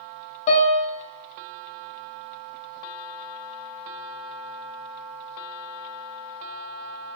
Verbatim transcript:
(no speech)